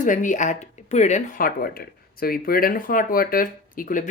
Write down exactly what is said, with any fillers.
when we add put it in hot water. So we put it in hot water, equilibrium